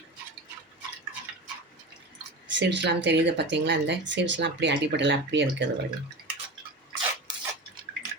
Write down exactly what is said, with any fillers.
சீட்ஸ்லாம் தெரியுது பார்த்தீங்களா? இந்த சீட்ஸ்லாம் அப்படியே அடிபடலை, அப்படியே இருக்குது பாருங்க.